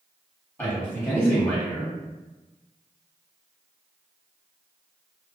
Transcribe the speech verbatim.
I don't think anything, my dear.